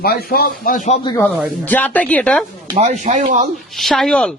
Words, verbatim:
ভাই সব মানে সব থেকে ভালো হয়। যাতে কি এটা ভাই শাহিওয়াল? শাহিওয়াল